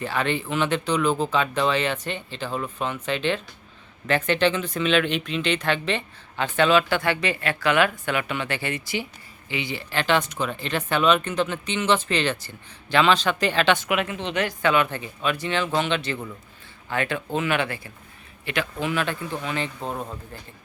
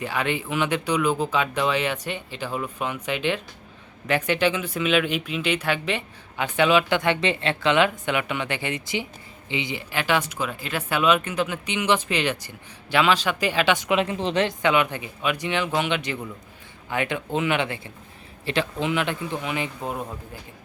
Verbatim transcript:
আর এই ওনাদের তো লোগো কার্ড দেওয়াই আছে। এটা হলো ফ্রন্ট সাইডের। ব্যাক সাইডটা কিন্তু সিমিলার এই প্রিন্টেই থাকবে। আর সালোয়ারটা থাকবে এক কালার। সালোয়ারটা আমরা দেখাই দিচ্ছি, এই যে অ্যাটাচড করা, এটা সালোয়ার কিন্তু আপনার তিন গজ পেয়ে যাচ্ছেন। জামার সাথে অ্যাটাচড করা কিন্তু ওদের সালোয়ার থাকে অরিজিনাল গঙ্গার যেগুলো। আর এটা ওড়নাটা দেখেন, এটা ওড়নাটা কিন্তু অনেক বড় হবে দেখেন।